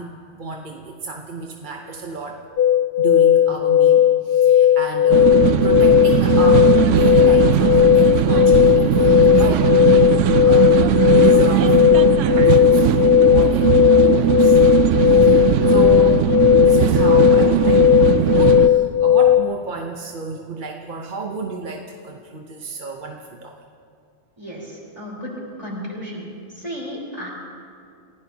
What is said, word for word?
bonding. It's something which matters a lot during our meal. And uh, protecting our daily life, protecting natural health, uh, is a so this is how I would like to conclude. Uh, what more points uh, you would like to, or how would you like to conclude this uh, wonderful topic? Yes, a good conclusion. See, I,